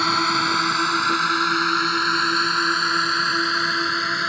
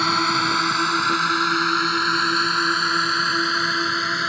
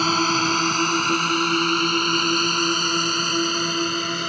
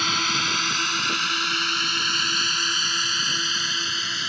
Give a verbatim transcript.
(no speech)